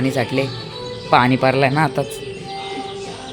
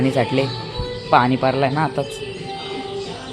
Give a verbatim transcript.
पाणी साठले, पाणी पारलंय ना आताच.